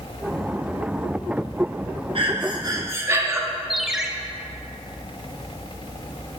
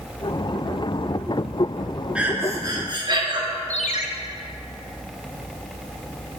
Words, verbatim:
(no speech)